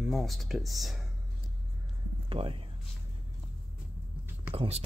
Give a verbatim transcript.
Masterpiece by Constance.